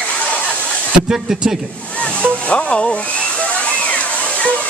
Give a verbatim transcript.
to pick the ticket. Uh-oh.